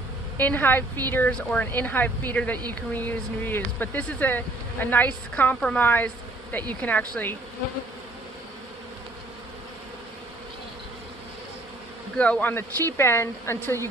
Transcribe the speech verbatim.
in-hive feeders or an in-hive feeder that you can reuse and reuse. But this is a, a nice compromise that you can actually go on the cheap end until you